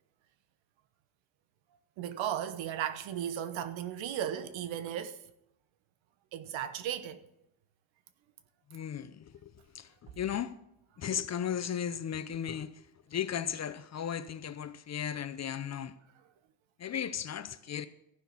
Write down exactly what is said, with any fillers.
because they are actually based on something real, even if exaggerated. You know, this conversation is making me reconsider how I think about fear and the unknown. Maybe it's not scary.